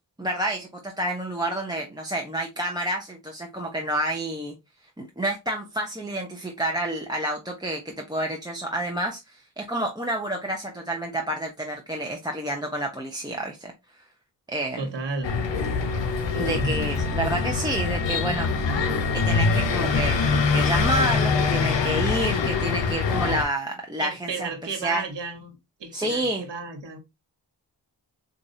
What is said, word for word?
¿verdad? Y si justo estás en un lugar donde, no sé, no hay cámaras, entonces como que no hay, no es tan fácil identificar al, al auto que, que te puede haber hecho eso. Además, es como una burocracia totalmente aparte de tener que le- estar lidiando con la policía, ¿viste? Eh, Total. de que, ¿verdad que sí? De que, bueno, que tenés que como que, que llamarlo, que tiene que ir, que tiene que ir como la, la agencia Esperar que especial. vayan, esperar que Sí, vayan.